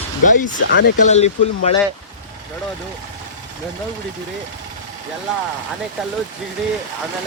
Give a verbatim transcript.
guys ಆನೆಕಲ್ಲಲ್ಲಿ full ಮಳೆ ನೋಡೋದು ನೋಡ್ಬಿಟ್ಟಿದ್ದೀರಿ ಎಲ್ಲ ಆನೆಕಲ್ಲು ಜಿಗಡಿ ಆಮೇಲೆ